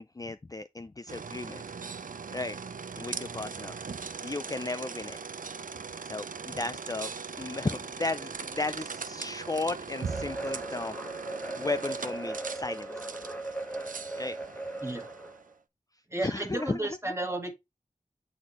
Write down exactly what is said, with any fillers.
in in disagreement, right, with your partner, you can never win it. So that's the that that is short and simple term weapon for me, silence, right? Yeah. Yeah, I do understand that one.